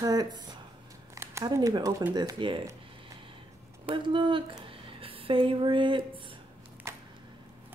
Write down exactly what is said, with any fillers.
Cuts. I didn't even open this yet. But look, favorites.